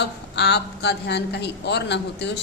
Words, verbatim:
अब आपका ध्यान कहीं और ना होते हुए